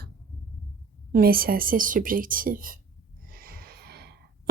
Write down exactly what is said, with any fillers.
Mais c'est assez subjectif.